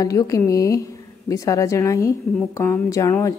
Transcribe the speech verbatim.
लियो कि मैं भी सारा जना ही मुकाम जानो।